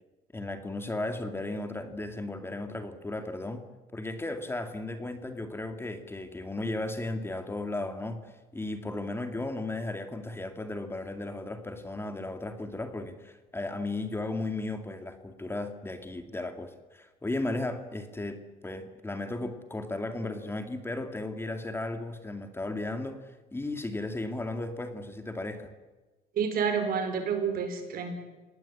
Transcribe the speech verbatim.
en la que uno se va a desenvolver en otra, desenvolver en otra cultura, perdón. Porque es que, o sea, a fin de cuentas, yo creo que, que, que uno lleva esa identidad a todos lados, ¿no? Y por lo menos yo no me dejaría contagiar, pues, de los valores de las otras personas, de las otras culturas, porque a, a mí yo hago muy mío, pues, las culturas de aquí, de la cosa. Oye, Mareja, este, pues, lamento co- cortar la conversación aquí, pero tengo que ir a hacer algo que se me estaba olvidando. Y si quieres, seguimos hablando después, no sé si te parezca. Sí, claro, Juan, no te preocupes, tranqui.